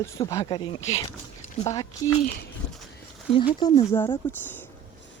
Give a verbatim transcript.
सुबह करेंगे। बाकी यहाँ का नज़ारा कुछ